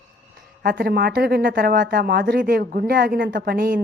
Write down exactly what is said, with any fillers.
అతని మాటలు విన్న తర్వాత మాధురీదేవి గుండె ఆగినంత పని